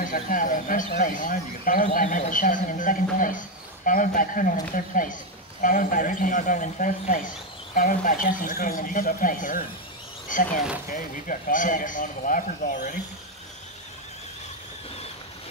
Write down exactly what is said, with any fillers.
Vertell in first place, followed by Michael Shelton in second place, followed by Colonel in third place, followed by Ricky Narbo in fourth place, folled by Jesse's Girl in fifth place. Third. Second. Okay, we've got Kyle getting onto the lappers already.